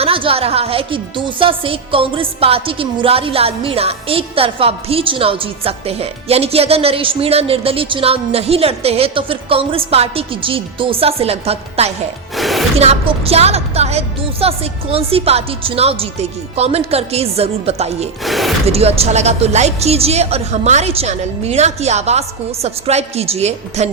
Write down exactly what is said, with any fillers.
माना जा रहा है कि दौसा से कांग्रेस पार्टी के मुरारी लाल मीणा एक तरफा भी चुनाव जीत सकते हैं। यानी कि अगर नरेश मीणा निर्दलीय चुनाव नहीं लड़ते हैं तो फिर कांग्रेस पार्टी की जीत दौसा से लगभग तय है। लेकिन आपको क्या लगता है दौसा से कौन सी पार्टी चुनाव जीतेगी? कमेंट करके जरूर बताइए। वीडियो अच्छा लगा तो लाइक कीजिए और हमारे चैनल मीणा की आवाज को सब्सक्राइब कीजिए। धन्यवाद।